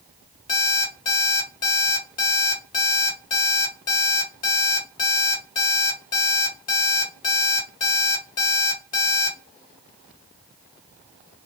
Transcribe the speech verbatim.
(no speech)